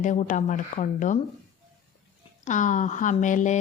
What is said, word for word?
ಊಟ ಮಾಡಿಕೊಂಡು ಆಮೇಲೆ